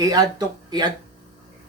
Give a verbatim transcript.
i-add to i-add